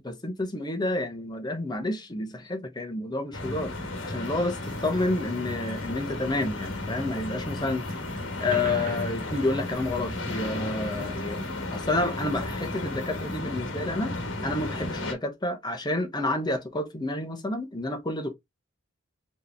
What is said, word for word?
بس انت اسمه ايه ده يعني، ما ده معلش دي صحتك يعني، الموضوع مش هزار، عشان اللي هو بس تطمن ان ان انت تمام يعني، فاهم؟ ما يبقاش مثلا آه يكون بيقول لك كلام غلط. اصل انا انا بقى حته الدكاتره دي بالنسبه لي انا انا ما بحبش الدكاتره، عشان انا عندي اعتقاد في دماغي مثلا ان انا كل دكتور